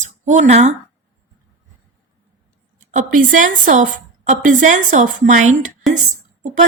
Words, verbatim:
होना, a presence of a presence of mind,